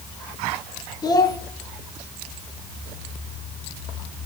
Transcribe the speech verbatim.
Yes.